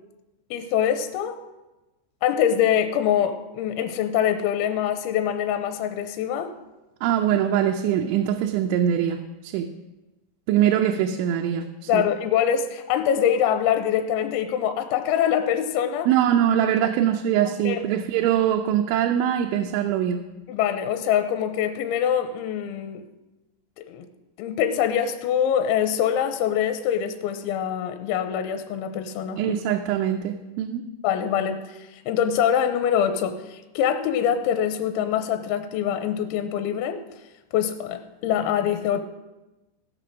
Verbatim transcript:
hizo esto antes de como enfrentar el problema así de manera más agresiva. Ah, bueno, vale, sí, entonces entendería, sí. Primero reflexionaría. Claro, sí. Igual es antes de ir a hablar directamente y como atacar a la persona. No, no, la verdad es que no soy así. Eh, Prefiero con calma y pensarlo bien. Vale, o sea, como que primero mmm, pensarías tú eh, sola sobre esto y después ya, ya hablarías con la persona. Exactamente. Uh-huh. Vale, vale. Entonces ahora el número ocho. ¿Qué actividad te resulta más atractiva en tu tiempo libre? Pues la A dice